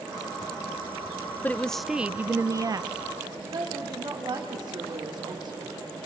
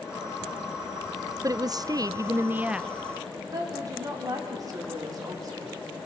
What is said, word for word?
But it was stayed even in the act. Hitler did not like his surveillance on the street.